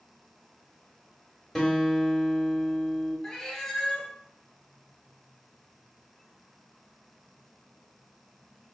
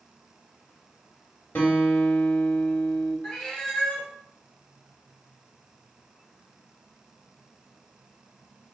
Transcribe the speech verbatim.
(no speech)